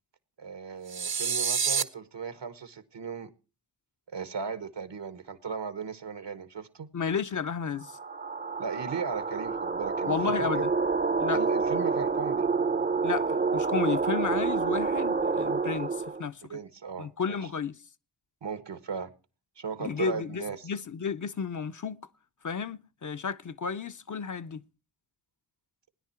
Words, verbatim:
آه فيلم مثلا تلتمية وخمسة وستين يوم آه سعادة تقريبا، اللي كان طالع مع دنيا سمير غانم، شفته؟ ما يليش غير احمد عز. لا يليق على كريم، خد بالك إن والله الفيلم ابدا. لا ال- الفيلم كان كوميدي. لا مش كوميدي، فيلم عايز واحد آه، برنس في نفسه كده، برنس، من اه كل ماشي. مقاييس. ممكن فعلا، عشان هو كان ج- طالع ج- ابن جسم ناس. جسم ج- جسم ممشوق، فاهم، آه، شكل كويس، كل الحاجات دي.